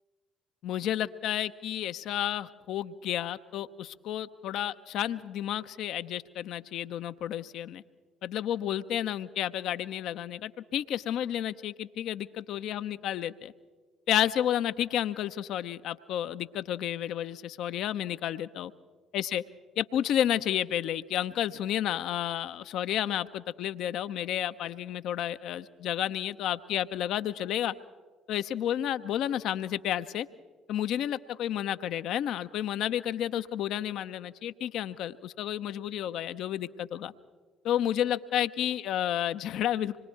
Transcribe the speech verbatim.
मुझे लगता है कि ऐसा हो गया तो उसको थोड़ा शांत दिमाग से एडजस्ट करना चाहिए दोनों पड़ोसियों ने। मतलब वो बोलते हैं ना उनके यहाँ पे गाड़ी नहीं लगाने का, तो ठीक है समझ लेना चाहिए कि ठीक है दिक्कत हो रही है हम निकाल देते हैं। प्यार से बोला ना ठीक है अंकल सो सॉरी आपको दिक्कत हो गई मेरी वज़ह से सॉरी हाँ, मैं निकाल देता हूँ। ऐसे या पूछ लेना चाहिए पहले ही कि अंकल सुनिए ना अ, सॉरी हाँ, मैं आपको तकलीफ़ दे रहा हूँ मेरे यहाँ पार्किंग में थोड़ा अ, जगह नहीं है तो आपके यहाँ पे लगा दूँ चलेगा? तो ऐसे बोलना बोला ना सामने से प्यार से तो मुझे नहीं लगता कोई मना करेगा, है ना? और कोई मना भी कर दिया तो उसका बुरा नहीं मान लेना चाहिए, ठीक है अंकल, उसका कोई मजबूरी होगा या जो भी दिक्कत होगा। तो मुझे लगता है कि अ, झगड़ा बिल्कुल